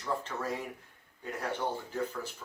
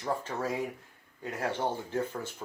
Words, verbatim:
rough terrain. It has all the difference for